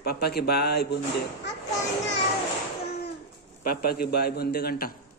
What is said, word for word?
पापा के बाय बोल दे, पापा के बाय बोल दे घंटा।